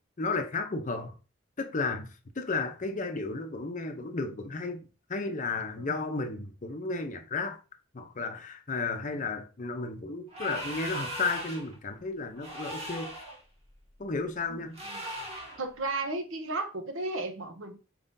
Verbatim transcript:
nó lại khá phù hợp, tức là tức là cái giai điệu nó vẫn nghe vẫn được, vẫn hay, hay là do mình cũng nghe nhạc rap, hoặc là à, hay là mình cũng tức là nghe nó hợp tai cho nên mình cảm thấy là nó cũng là ok, không hiểu sao nha. Thật ra ấy, cái rap của cái thế hệ bọn mình